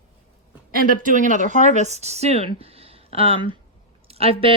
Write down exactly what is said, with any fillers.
end up doing another harvest soon. Um, I've been